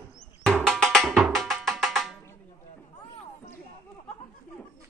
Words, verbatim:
(no speech)